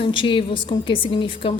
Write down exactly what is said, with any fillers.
substantivos com que significam